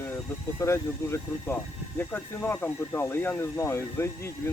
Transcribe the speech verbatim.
безпосередньо дуже крута. Яка ціна там питали, я не знаю. Зайдіть, він